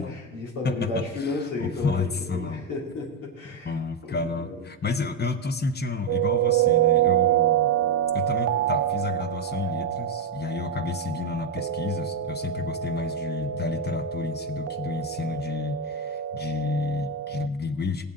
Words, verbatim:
de instabilidade financeira, então. Fala disso não. Hum, cara. Mas eu, eu tô sentindo igual você, né? Eu, eu também, tá, fiz a graduação em letras, e aí eu acabei seguindo na pesquisa. Eu sempre gostei mais de, da literatura em si do que do ensino de, de, de linguística.